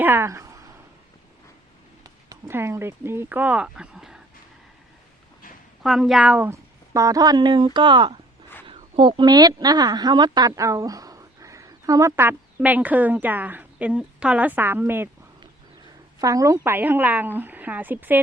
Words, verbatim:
ค่ะแทงเหล็กนี้ก็ความยาวต่อท่อนหนึ่งก็หกเมตรนะคะเอามาตัดเอาเอามาตัดแบ่งเคืองจ้ะเป็นท่อนละสามเมตรฝังลงไปข้างล่างหาสิบเซน